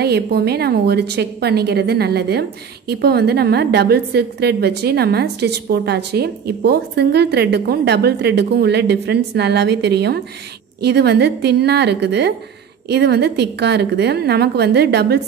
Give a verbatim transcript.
எப்போவுமே நம்ம ஒரு செக் பண்ணிக்கிறது நல்லது. இப்போ வந்து நம்ம டபுள் சில்க் த்ரெட் வச்சு நம்ம ஸ்டிச் போட்டாச்சு. இப்போது சிங்கிள் த்ரெட்டுக்கும் டபுள் த்ரெட்டுக்கும் உள்ள டிஃப்ரென்ஸ் நல்லாவே தெரியும். இது வந்து தின்னாக இருக்குது, இது வந்து திக்காக இருக்குது. நமக்கு வந்து டபுள்